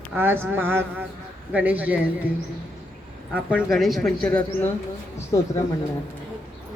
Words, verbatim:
आज महा गणेश जयंती, आपण गणेश पंचरत्न स्तोत्र म्हणणार.